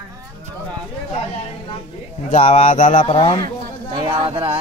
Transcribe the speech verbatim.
Jawa adalah peram. Jawa adalah